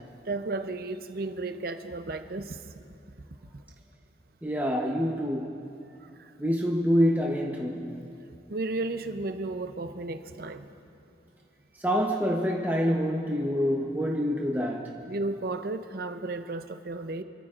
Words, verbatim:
Definitely, it's been great catching up like this. Yeah, you too. We should do it again too. We really should maybe over coffee next time. Sounds perfect. I'll hold to you hold you to that. You got it. Have a great rest of your day.